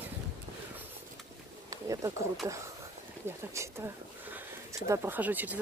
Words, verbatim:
И это круто. Я так считаю. Всегда прохожу через